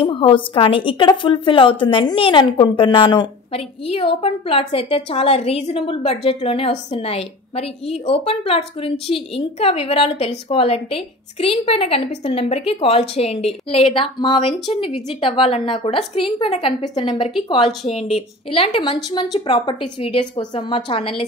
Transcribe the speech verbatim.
House కానీ ఇక్కడ fulfil అవుతుందని నేను అనుకుంటున్నాను. మరి ఈ ఓపెన్ ప్లాట్స్ అయితే చాలా రీజనబుల్ బడ్జెట్లోనే వస్తున్నాయి. మరి ఈ ఓపెన్ ప్లాట్స్ గురించి ఇంకా వివరాలు తెలుసుకోవాలంటే స్క్రీన్ పైన కనిపిస్తున్న నెంబర్కి కాల్ చేయండి, లేదా మా వెంచర్ని విజిట్ అవ్వాలన్నా కూడా స్క్రీన్ పైన కనిపిస్తున్న నెంబర్కి కాల్ చేయండి. ఇలాంటి మంచి మంచి ప్రాపర్టీస్ వీడియోస్ కోసం మా ఛానల్ని